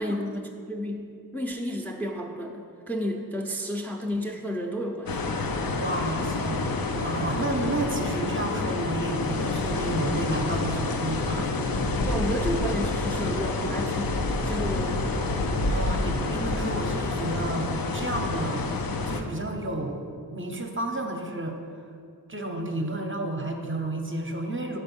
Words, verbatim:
那有可能就是对运，运势一直在变化不断的，跟你的磁场、跟你接触的人都有关系。哇，那那其实这样说的也是有点道理。我觉得这个观点其实是我还挺就是我啊，也不是说我是觉得这样的就是比较有明确方向的，就是这种理论让我还比较容易接受，因为如